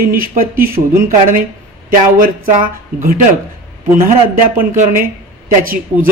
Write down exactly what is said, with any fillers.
निष्पत्ती शोधून काढणे, त्यावरचा घटक पुनराध्यापन करणे, त्याची उजळ